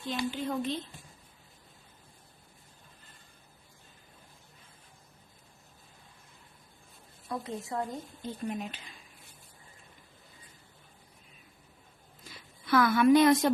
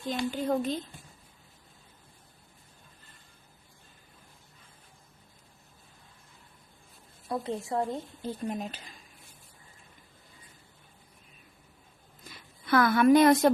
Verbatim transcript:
की एंट्री होगी। Okay sorry एक मिनट। हाँ हमने उसे